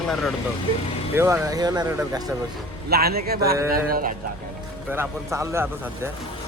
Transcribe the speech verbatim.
रडतो हे बघा हे नाही रडत कशा गोष्टी लहान काय तर आपण चाललोय आता सध्या